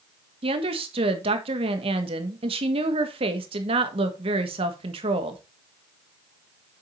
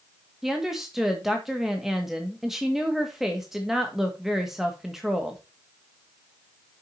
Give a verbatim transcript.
He understood Doctor Van Anden, and she knew her face did not look very self controlled.